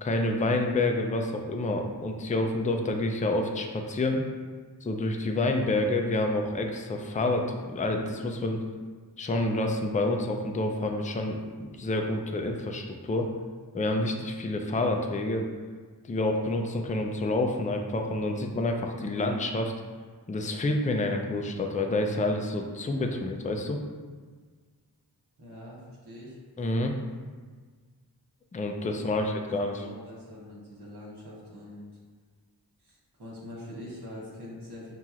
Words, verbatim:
keine Weinberge, was auch immer. Und hier auf dem Dorf, da gehe ich ja oft spazieren, so durch die Weinberge. Wir haben auch extra Fahrrad, also das muss man schon lassen. Bei uns auf dem Dorf haben wir schon sehr gute Infrastruktur. Wir haben richtig viele Fahrradwege, die wir auch benutzen können, um zu laufen einfach. Und dann sieht man einfach die Landschaft. Und das fehlt mir in einer Großstadt, weil da ist ja alles so zubetoniert, weißt du? Ja, verstehe ich. Mhm. Und das mag ich halt gar nicht. Schon besser mit dieser Landschaft und guck mal, zum Beispiel ich war als Kind sehr viel